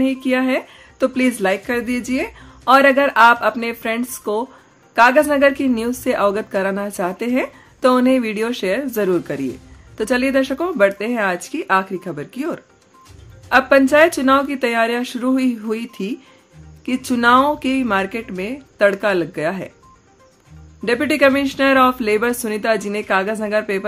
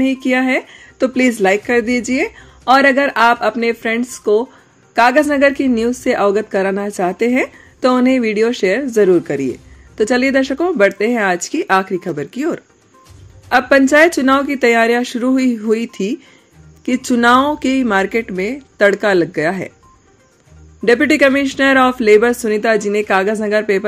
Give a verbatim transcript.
नहीं किया है तो प्लीज लाइक कर दीजिए। और अगर आप अपने फ्रेंड्स को कागजनगर की न्यूज से अवगत कराना चाहते हैं तो उन्हें वीडियो शेयर जरूर करिए। तो चलिए दर्शकों, बढ़ते हैं आज की आखिरी खबर की ओर। अब पंचायत चुनाव की तैयारियां शुरू हुई हुई थी कि चुनाव की मार्केट में तड़का लग गया है। Deputy commissioner of labour Sunita ji ने कागजनगर पेपर